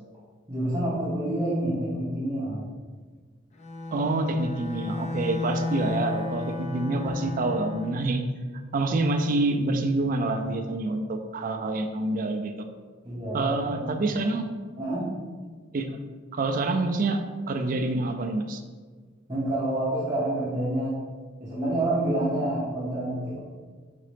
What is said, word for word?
Jurusan waktu kuliah ini teknik kimia. Oh, teknik kimia. Oke, pasti lah ya. Kalau teknik kimia pasti tahu lah mengenai, ah, maksudnya masih bersinggungan lah biasanya untuk hal-hal yang amdal gitu. Iya. Eh, tapi sekarang, Hah? eh, kalau sekarang maksudnya kerja di bidang apa nih Mas? Dan kalau aku sekarang kerjanya, ya sebenarnya orang bilangnya kontradiktif.